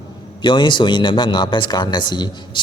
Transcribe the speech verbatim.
ပြောရင်းဆိုရင်နံပါတ်ငါဘတ်စကားနှစ်စီး